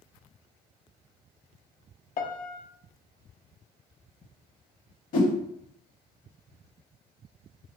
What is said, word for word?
(no speech)